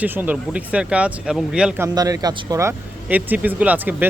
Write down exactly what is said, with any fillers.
সুন্দর বুটিক্সের কাজ এবং রিয়েল কামদানের কাজ করা এই থ্রি পিসগুলো আজকে বেস্ট